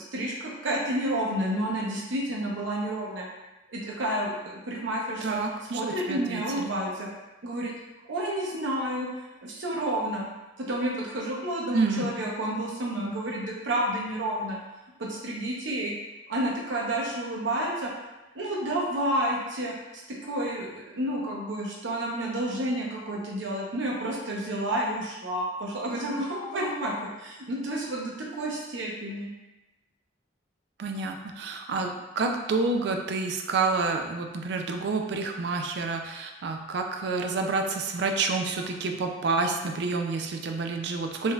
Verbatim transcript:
Стрижка какая-то неровная, но она действительно была неровная. И такая э, парикмахерша Так, что смотрит на тебе меня, ответили? улыбается, говорит: ой, не знаю, все ровно. Потом я подхожу к молодому Мгм. человеку, он был со мной, говорит: да правда неровно, подстригите ей. Она такая дальше улыбается: ну давайте, с такой, ну как бы, что она мне одолжение какое-то делает. Ну я просто взяла и ушла, пошла к другому парикмахеру. Ну то есть вот до такой степени. Понятно. А как долго ты искала, вот, например, другого парикмахера? А, как э, разобраться с врачом, все-таки попасть на прием, если у тебя болит живот? Сколько